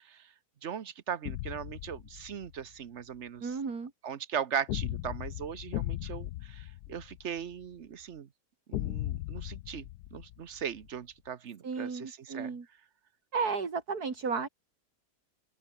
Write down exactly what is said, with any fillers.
De onde que tá vindo? Porque normalmente eu sinto, assim, mais ou menos Uhum. onde que é o gatilho, tal, mas hoje realmente eu eu fiquei, assim, hum, não senti, não não sei de onde que tá vindo, pra ser Sim, sincero. sim. É, exatamente, eu a